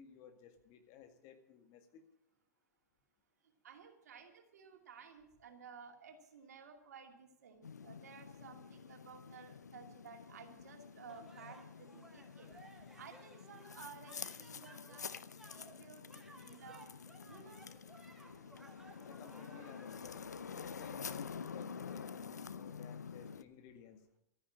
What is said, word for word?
You are just bit hesitant to mess with. I have tried a few times and uh, it's never quite the same. Uh, there's something about the touch that I just uh, can't replicate. I think some uh, recipes are just intuitively love driven. I completely understand. It's like cooking with more than just ingredients.